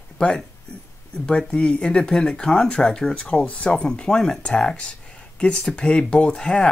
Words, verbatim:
But, but the independent contractor, it's called self-employment tax, gets to pay both halves.